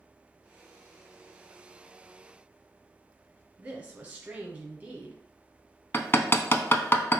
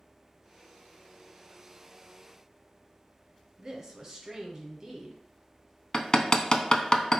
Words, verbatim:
This was strange indeed.